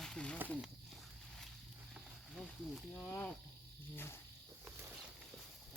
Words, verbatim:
กินน้องกินน้องกินพี่น้อง